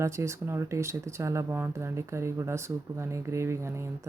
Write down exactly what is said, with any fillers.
అలా చేసుకున్న టేస్ట్ అయితే చాలా బాగుంటుందండి. కర్రీ కూడా, సూప్ కానీ, గ్రేవీ కానీ ఎంత